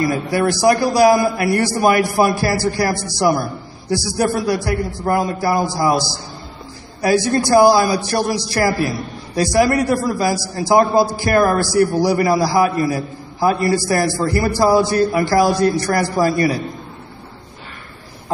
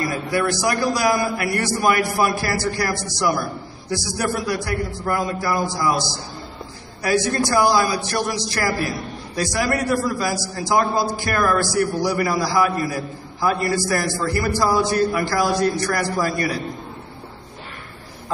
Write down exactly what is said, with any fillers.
They recycle them and use the money to fund cancer camps in the summer. This is different than taking them to Ronald McDonald's house. As you can tell, I'm a children's champion. They send me to different events and talk about the care I receive while living on the HOT unit. HOT unit stands for Hematology, Oncology, and Transplant Unit.